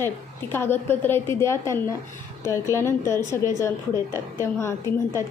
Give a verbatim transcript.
ती कागदपत्र आहे ती द्या त्यांना. ते ऐकल्यानंतर सगळेजण पुढे येतात. तेव्हा ती म्हणतात